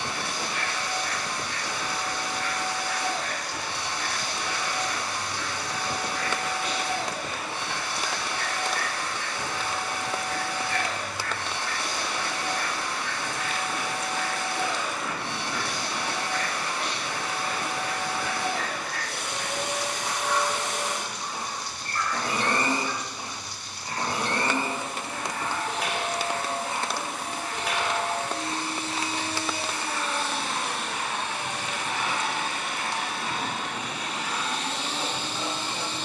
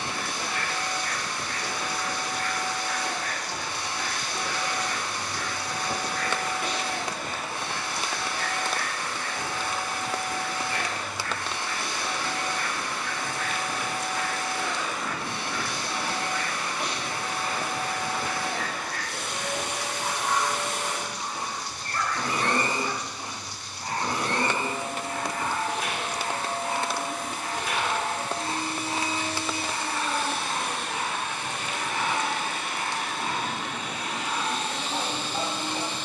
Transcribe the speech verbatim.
(no speech)